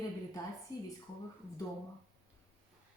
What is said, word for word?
реабілітації військових вдома.